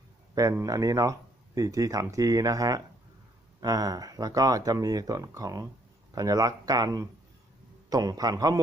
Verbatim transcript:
เป็นอันนี้เนาะสี่ทีสามทีนะฮะอ่าแล้วก็จะมีส่วนของสัญลักษณ์การส่งผ่านข้อมูล